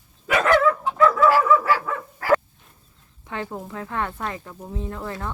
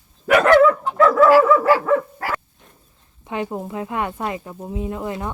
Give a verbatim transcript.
ไผ่ผงไผ่ผ้าใส่กับบ่มีเนาะเอ้ยเนาะ